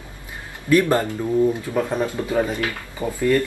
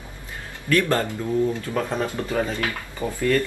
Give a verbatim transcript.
di Bandung. Cuma karena kebetulan lagi COVID,